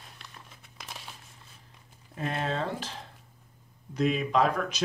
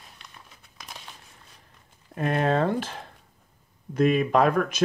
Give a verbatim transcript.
And the Bivert chip